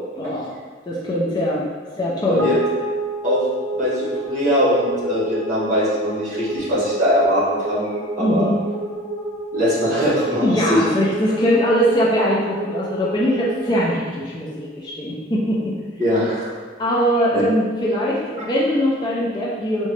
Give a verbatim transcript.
Oh, das klingt sehr, sehr toll. Jetzt auch bei Südkorea und äh, Vietnam weiß ich noch nicht richtig, was ich da erwarten kann, aber mhm. lässt man einfach mal Ja, sehen. also das klingt alles sehr beeindruckend. Also da bin ich jetzt sehr neidisch, muss ich gestehen. Ja. Aber ähm, vielleicht, wenn du noch deinen Gap Year